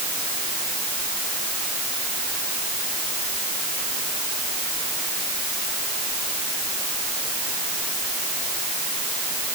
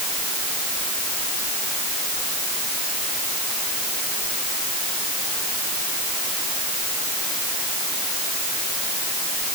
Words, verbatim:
(no speech)